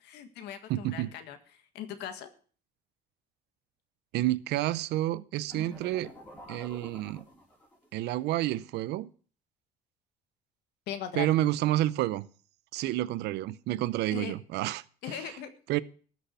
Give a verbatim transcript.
Estoy muy acostumbrada al calor. ¿En tu caso? En mi caso, estoy entre el, el agua y el fuego, Bien pero contrario. me gusta más el fuego. Sí, lo contrario, me contradigo yo. Ah,